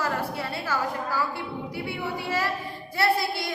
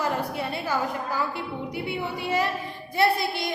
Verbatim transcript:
और उसकी अनेक आवश्यकताओं की पूर्ति भी होती है, जैसे कि